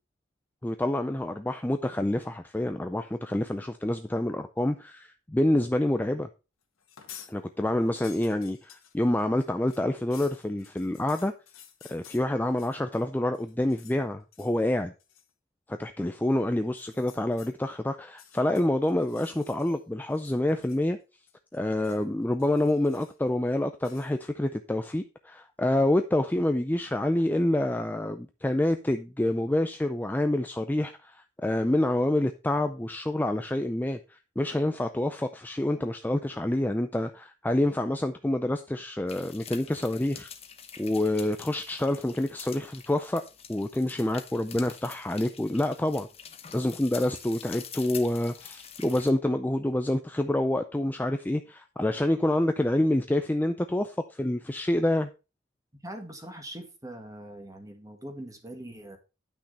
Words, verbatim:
ويطلع منها ارباح متخلفه، حرفيا ارباح متخلفه. انا شفت ناس بتعمل ارقام بالنسبه لي مرعبه. انا كنت بعمل مثلا ايه يعني، يوم ما عملت عملت ألف دولار في ال- في القعده، آه، في واحد عمل عشرة آلاف دولار قدامي في بيعه وهو قاعد فاتح تليفونه وقال لي بص كده تعالى اوريك طخ طخ. فلا، الموضوع ما بيبقاش متعلق بالحظ مية في المية. آه، ربما انا مؤمن اكتر وميال اكتر ناحيه فكره التوفيق. آه، والتوفيق ما بيجيش علي الا كناتج مباشر وعامل صريح آه، من عوامل التعب والشغل على شيء ما. مش هينفع توفق في شيء وانت ما اشتغلتش عليه. يعني انت، هل ينفع مثلا تكون ما درستش آه، ميكانيكا صواريخ وتخش تشتغل في ميكانيكا الصواريخ تتوفق وتمشي معاك وربنا يفتحها عليك و... لا طبعا. لازم تكون درست وتعبت و... وبذلت مجهود وبذلت خبرة ووقت ومش عارف ايه علشان يكون عندك العلم الكافي ان انت توفق في ال... في الشيء ده يعني. مش عارف بصراحة الشيف، آه، يعني الموضوع بالنسبة لي